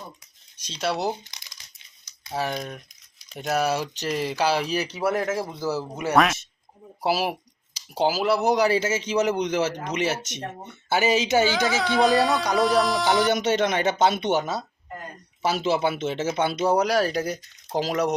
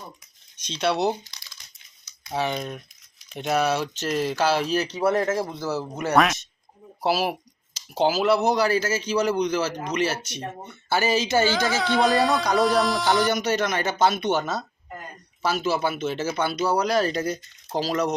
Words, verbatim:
সীতাভোগ, আর এটা হচ্ছে ইয়ে কি বলে এটাকে বুঝতে ভুলে যাচ্ছি, কম কমলা ভোগ, আর এটাকে কি বলে বুঝতে পারছি ভুলে যাচ্ছি। আরে এইটা এইটাকে কি বলে জানো? কালো জাম। কালো জাম তো এটা না, এটা পান্তুয়া না, পান্তুয়া পান্তুয়া এটাকে পান্তুয়া বলে, আর এটাকে কমলা ভোগ।